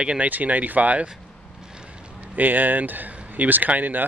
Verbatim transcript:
in nineteen ninety-five, and he was kind enough